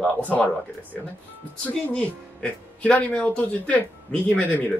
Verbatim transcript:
が収まるわけですよね。次にえ左目を閉じて右目で見る。